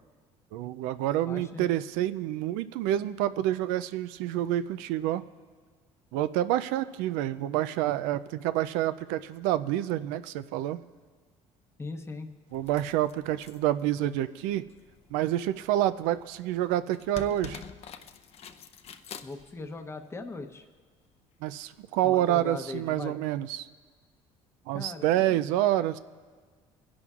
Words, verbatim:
Eu- agora eu me Baixa aí. interessei muito mesmo para poder jogar esse, esse jogo aí contigo, ó. Vou até baixar aqui, velho. Vou baixar. É, tem que baixar o aplicativo da Blizzard, né? Que você falou. Sim, sim. Vou baixar o aplicativo da Blizzard aqui. Mas deixa eu te falar, tu vai conseguir jogar até que hora hoje? Vou conseguir jogar até a noite. Mas qual horário Madrugada assim, aí, de mais ou mais. menos? Umas Cara, dez horas?